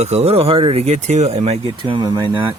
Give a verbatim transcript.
Look a little harder to get to. I might get to him, I might not.